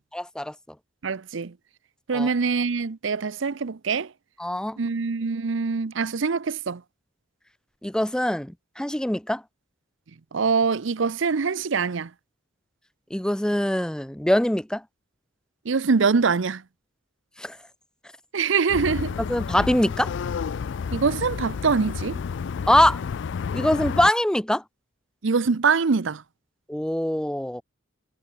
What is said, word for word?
알았어, 알았어. 알았지? 어, 그러면은 내가 다시 생각해 볼게. 어. 음, 알았어, 생각했어. 이것은 한식입니까? 어, 이것은 한식이 아니야. 이것은 면입니까? 이것은 면도 아니야. 이것은 밥입니까? 이것은 밥도 아니지. 아! 이것은 빵입니까? 이것은 빵입니다. 오.